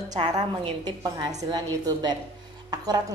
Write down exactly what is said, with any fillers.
cara mengintip penghasilan YouTuber. Akurat